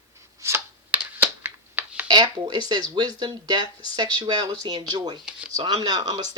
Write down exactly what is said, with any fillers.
Apple, it says wisdom, death, sexuality, and joy. So I'm now, I'm going to